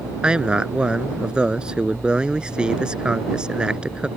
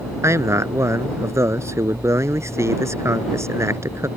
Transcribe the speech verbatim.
I am not one of those who would willingly see this Congress enact a